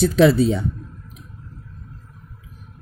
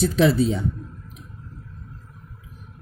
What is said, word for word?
कर दिया।